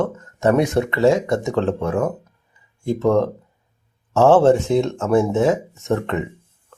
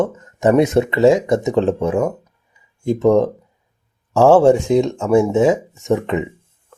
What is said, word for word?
தமிழ் சொற்களை கற்றுக்கொள்ள போகிறோம். இப்போது ஆ வரிசையில் அமைந்த சொற்கள்.